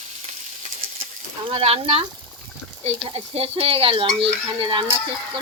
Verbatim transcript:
আমার রান্না এই শেষ হয়ে গেল। আমি এইখানে রান্না শেষ করে